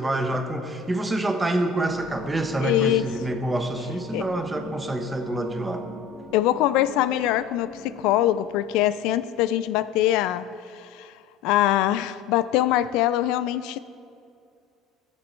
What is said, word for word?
vai já com... E você já está indo com essa cabeça, né? Isso. Com esse negócio assim, você já, já consegue sair do lado de lá. Eu vou conversar melhor com o meu psicólogo, porque assim, antes da gente bater a, a bater o martelo, eu realmente